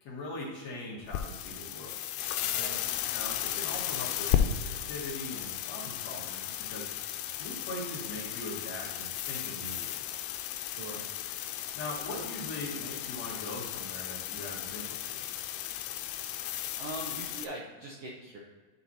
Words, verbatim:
can really change how these people look. Now, it can also help with acidity and problem solving because these places make you adapt and think immediately. Sure. Now, what usually makes you want to go somewhere that you haven't been before? Um, usually I just get curious.